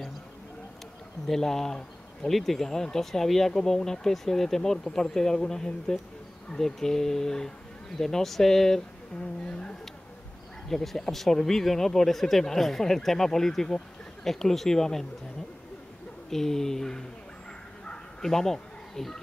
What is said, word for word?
de la política, ¿no? Entonces había como una especie de temor por parte de alguna gente de que de no ser mmm, yo qué sé, absorbido, ¿no? por ese tema, ¿no? por el tema político exclusivamente, ¿no? y, y vamos y,